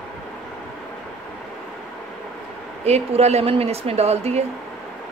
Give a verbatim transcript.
एक पूरा लेमन मैंने इसमें डाल दिए।